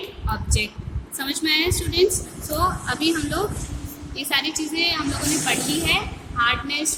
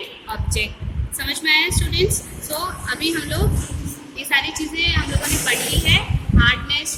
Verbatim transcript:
Object. समझ में आया स्टूडेंट्स? सो so, अभी हम लोग ये सारी चीज़ें हम लोगों ने पढ़ ली है। हार्डनेस,